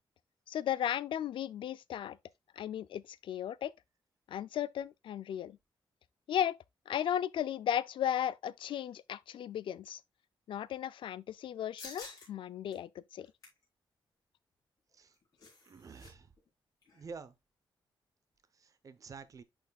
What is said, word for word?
So the random weekday start, I mean, it's chaotic, uncertain, and real. Yet, ironically, that's where a change actually begins. Not in a fantasy version of Monday, I could say. Yeah, exactly.